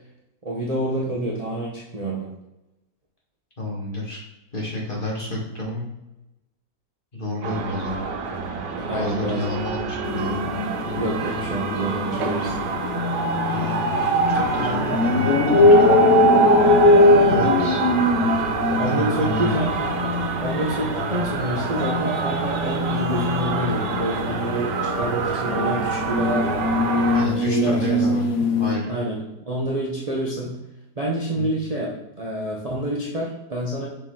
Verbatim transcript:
O vida orada kalıyor. Tamamen çıkmıyor oradan. Tamamdır. Beşe kadar söktüm. Zorluyorum o zaman. Aynen Fazla biraz. gizem olmasın diye. Yok yok şu an zorla çıkarırsın. Çok güzel. Evet. Onları söktüysen onları söktükten sonra işte zaten sonra en gözünün önüne geliyor. Onları çıkarmak için olan küçük yuvalar var. Aynen üç Düğümler tane var. tarzı. Aynen. Aynen. Onları hiç çıkarırsın. Bence şimdilik şey yap. E, fanları çıkar. Ben sana